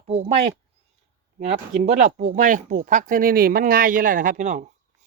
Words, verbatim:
ปลูกใหม่นะครับกินเบิดแล้วปลูกใหม่ปลูกผักชนิดนี้มันง่ายอยู่แล้วนะครับพี่น้อง